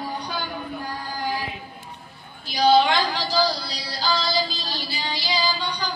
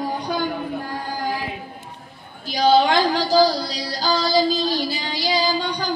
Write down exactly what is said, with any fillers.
محمد يا رحمة للعالمين يا محمد